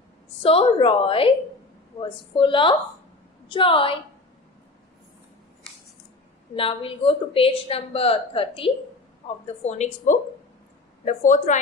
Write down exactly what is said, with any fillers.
So Roy was full of joy. Now we'll go to page number thirty of the phonics book. The fourth rhyme